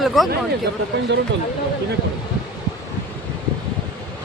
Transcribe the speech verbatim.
Go,